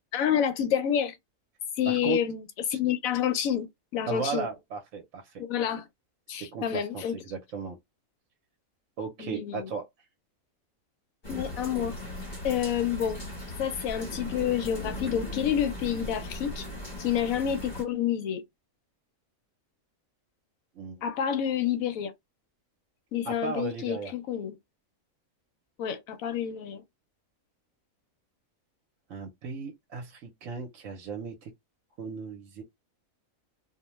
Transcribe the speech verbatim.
Ah, la toute dernière. Par contre, C'est c'est l'Argentine. ah L'Argentine. voilà, parfait, parfait. Voilà, C'est quand contre la même. France, Ok. exactement. Ok, à Oui. toi. Mais à moi. Euh, bon, ça c'est un petit peu géographie. Donc, quel est le pays d'Afrique qui n'a jamais été colonisé? Hmm. À part le Libéria. Mais c'est À un part le pays qui est très Libéria, connu. Ouais, à part le Libéria. un pays africain qui a jamais été colonisé.